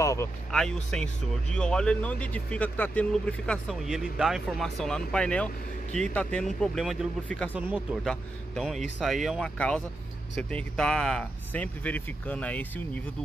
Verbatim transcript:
Aí o sensor de óleo ele não identifica que está tendo lubrificação e ele dá a informação lá no painel que está tendo um problema de lubrificação no motor, tá? Então isso aí é uma causa, você tem que estar tá sempre verificando aí se o nível do